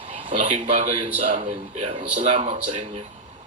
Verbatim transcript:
Malaking bagay yun sa amin. Kaya salamat sa inyo.